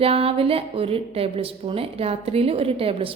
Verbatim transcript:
രാവിലെ ഒരു table spoon, രാത്രിയിൽ ഒരു ടേബിൾ